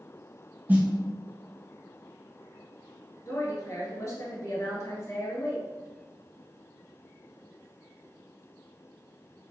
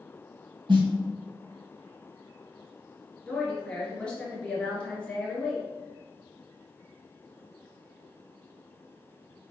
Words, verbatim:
Dory declared he wished there could be a Valentine's Day every week.